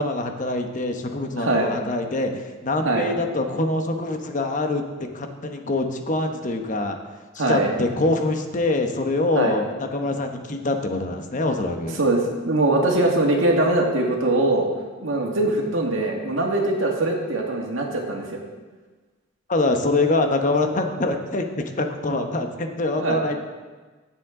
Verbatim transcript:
が働いて、植物の頭が働いて、南米だとこの植物があるって勝手にこう自己暗示というかしちゃって興奮して、それを中村さんに聞いたってことなんですね、おそらく。そうです。でも私がその理系ダメだっていうことを、まあ、全部吹っ飛んで、もう南米といったらそれっていう頭になっちゃったんですよ。ただそれが中村さんから返ってきた言葉が全然わからない。はい